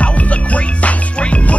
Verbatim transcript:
house, a crazy straight.